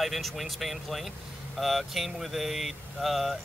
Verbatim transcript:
five inch wingspan plane. Uh, came with a uh,